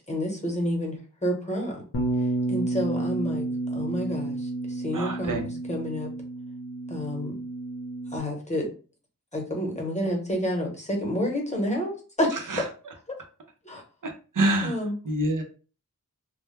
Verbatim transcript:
And this wasn't even her prom. And so I'm like, "Oh my gosh, senior Ah, prom okay. is coming up. Um, I have to like, I'm I'm gonna have to take out a second mortgage on the house?" Um Yeah.